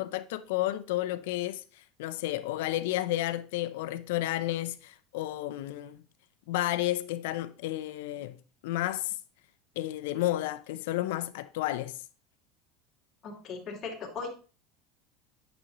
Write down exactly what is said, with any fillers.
contacto con todo lo que es, no sé, o galerías de arte o restaurantes o mm, bares que están eh, más eh, de moda, que son los más actuales. Ok, perfecto. Oye,